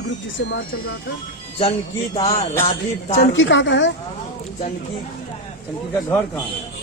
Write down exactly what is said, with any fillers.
Group जिससे मार चल रहा था? जानकी था, राजीव था। जानकी कहाँ का है? जानकी जानकी का घर कहाँ है?